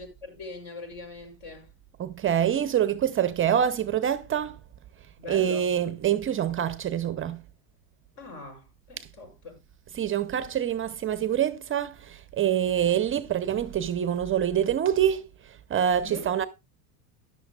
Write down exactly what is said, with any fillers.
in Sardegna praticamente. Ok, solo che questa perché è oasi protetta Bello. e, e in più c'è un carcere sopra. Ah, è top. Sì, c'è un carcere di massima sicurezza e lì praticamente ci vivono solo i detenuti, eh, ci sta Mhm. una